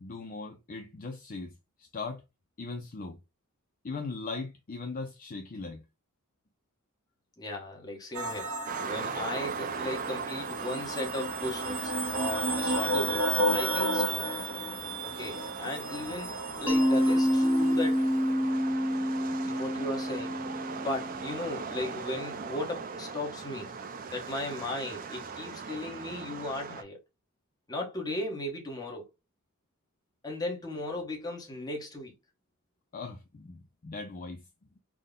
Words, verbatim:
do more. It just says start, even slow, even light, even the shaky leg. Yeah, like same here. When I like complete one set of push-ups on a shorter rope, I feel strong. Okay, and even like that is true that what you are saying. But you know, like when what up- stops me, that my mind it keeps telling me you are tired. Not today, maybe tomorrow, and then tomorrow becomes next week. Ah, that voice.